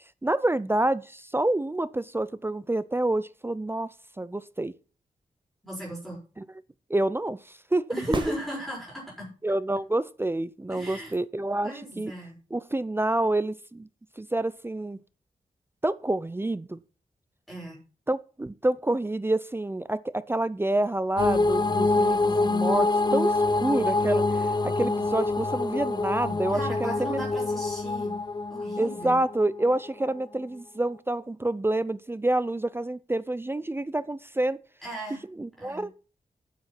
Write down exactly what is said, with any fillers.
Na verdade, só uma pessoa que eu perguntei até hoje que falou: Nossa, gostei. Você gostou? Eu não. Eu não gostei, não gostei. Eu acho Pois que é. o final eles fizeram assim tão corrido, É. tão, tão corrido e assim aque- aquela guerra lá do- dos vivos e mortos, tão escura, aquela, aquele episódio que você não via nada. Eu achei Cara, que era quase até não minha, dá pra assistir. Horrível. exato, eu achei que era minha televisão que tava com problema. Desliguei a luz da casa inteira. Falei, gente, o que que tá acontecendo? Que que- É, é. né?